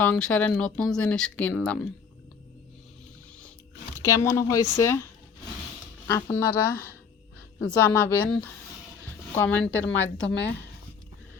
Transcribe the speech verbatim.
সংসারের নতুন জিনিস কিনলাম, কেমন হয়েছে আপনারা জানাবেন কমেন্টের মাধ্যমে।